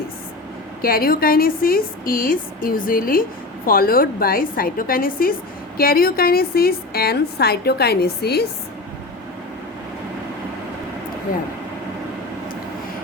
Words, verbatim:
Karyokinesis is usually followed by cytokinesis. Karyokinesis and cytokinesis. Yeah.